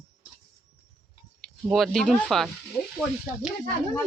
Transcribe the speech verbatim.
বর দিদুন ফাঁক